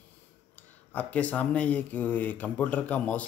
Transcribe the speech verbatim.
आपके सामने ये कंप्यूटर का माउस